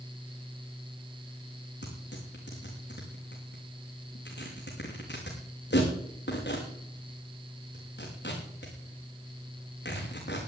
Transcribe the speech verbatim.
(no speech)